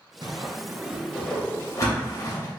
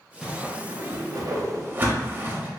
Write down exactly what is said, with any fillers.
(no speech)